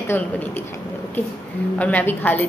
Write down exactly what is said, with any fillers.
तो उनको नहीं दिखाएंगे। ओके, और मैं भी खा लेती